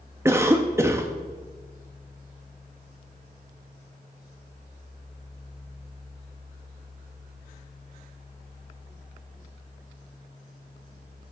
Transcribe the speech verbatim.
(no speech)